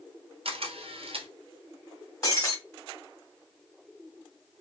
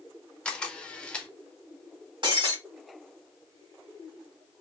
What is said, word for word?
(no speech)